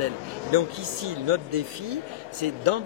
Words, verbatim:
Donc ici, notre défi, c'est dans